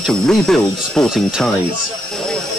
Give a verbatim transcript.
to rebuild sporting ties.